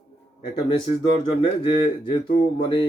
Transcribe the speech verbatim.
একটা মেসেজ দেওয়ার জন্য যে যেহেতু মানে